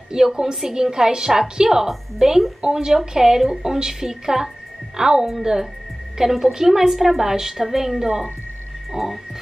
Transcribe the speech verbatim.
E eu consigo encaixar aqui, ó, bem onde eu quero, onde fica a onda. Quero um pouquinho mais pra baixo, tá vendo, ó? Ó.